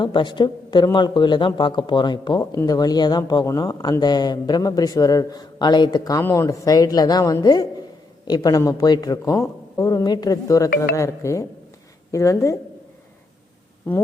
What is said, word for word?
First Perumal கோவிலை தான் பார்க்க போகிறோம். இப்போது இந்த வழியாக தான் போகணும். அந்த பிரம்மபுரீஸ்வரர் ஆலயத்து காம்பவுண்ட் சைடில் தான் வந்து இப்போ நம்ம போயிட்டுருக்கோம். ஒரு மீட்டர் தூரத்தில் தான் இருக்குது. இது வந்து